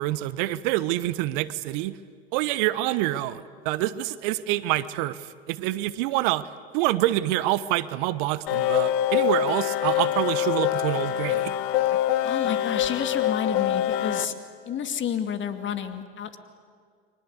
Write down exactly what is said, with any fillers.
So if they're if they're leaving to the next city, oh yeah, you're on your own. Uh, this this this ain't my turf. If if if you wanna if you wanna bring them here, I'll fight them. I'll box them. Uh, anywhere else, I'll, I'll probably shrivel up into an old granny. Oh my gosh, you just reminded me because in the scene where they're running out